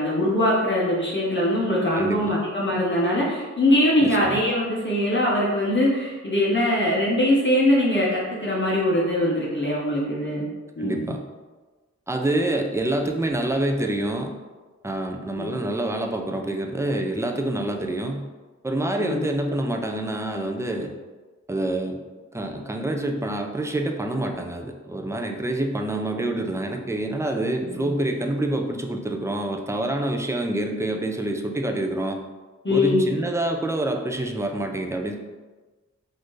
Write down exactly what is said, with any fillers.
அந்த உருவாக்குற அந்த விஷயத்துல வந்து உங்களுக்கு அனுபவம் அதிகமா இருந்தனால, இங்கேயும் நீங்க நிச்சயமா. அதையே வந்து செய்யல. அவருக்கு வந்து இது என்ன ரெண்டையும் சேர்ந்து நீங்க கத்துக்கிற மாரி ஒரு இது வந்திருக்கு இல்லையா உங்களுக்கு இது? ம். கண்டிப்பா. அது எல்லாத்துக்குமே நல்லாவே தெரியும். அ நம்மலாம் நல்லா வேலை பார்க்குறோம் அப்படிங்கிறது எல்லாத்துக்கும் நல்லா தெரியும். ஒரு மாரி வந்து என்ன பண்ண மாட்டாங்கன்னா, அத வந்து அத க கங்கிராச்சுலேட் பண்ண அப்ரிஷியேட்டே பண்ண மாட்டாங்க அது. ஒரு மாரி என்கரேஜே பண்ணாம அப்படியே விட்டுட்டுருந்தாங்க. எனக்கு என்னடா இது இவ்ளோ பெரிய கண்டுபிடிப்ப பிடிச்சு குடுத்துருக்கிறோம். ஒரு தவறான விஷயம் இங்க இருக்கு அப்படின்னு சொல்லி சுட்டிக்காட்டியிருக்கிறோம். ஒரு ம். சின்னதா கூட ஒரு அப்ரிசியேஷன் வரமாட்டேங்குது அப்படின்னு